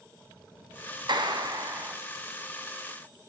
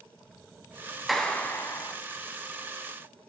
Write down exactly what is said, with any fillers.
(no speech)